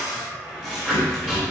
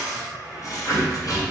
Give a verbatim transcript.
(no speech)